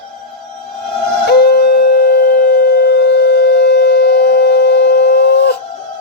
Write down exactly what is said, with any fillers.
(no speech)